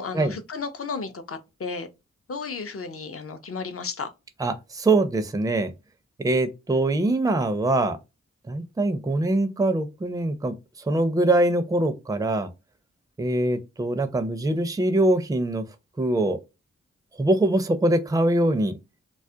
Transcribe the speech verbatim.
あの、はい。服の好みとかって、どういう風に、あの、決まりました？あ、そうですね。えっと、今はだいたいごねんかろくねんか、そのぐらいの頃から、えっと、なんか無印良品の服を、ほぼほぼそこで買うように